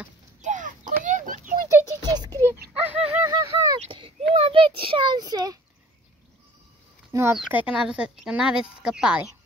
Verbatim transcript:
Colegul, uite-te ce scrie. Aha, aha, aha. Nu aveți șanse. Nu, cred că n-aveți scăpare.